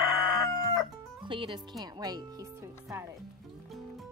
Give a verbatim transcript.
Cletus can't wait. He's too excited.